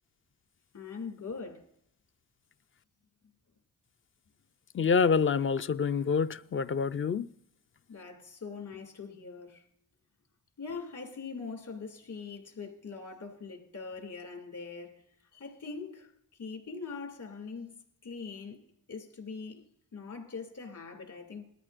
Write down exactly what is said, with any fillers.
I'm good. Yeah, well, I'm also doing good. What about you? That's so nice to hear. Yeah, I see most of the streets with lot of litter here and there. I think keeping our surroundings clean is to be not just a habit. I think